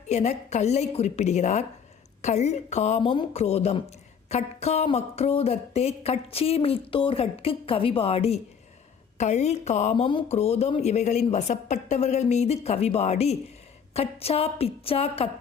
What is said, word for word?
என கல்லை குறிப்பிடுகிறார். கள் காமம் குரோதம். கட்காமக்ரோதத்தே கட்சி மிழ்த்தோர்கட்கு கவிபாடி. கள் காமம் குரோதம் இவைகளின் வசப்பட்டவர்கள் மீது கவிபாடி கச்சா பிச்சா கத்